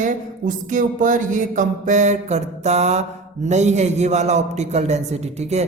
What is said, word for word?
है उसके ऊपर ये कंपेयर करता नहीं है, ये वाला ऑप्टिकल डेंसिटी, ठीक है।